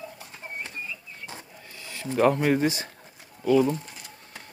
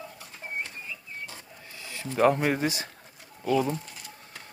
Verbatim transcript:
Şimdi Ahmet'teyiz. Oğlum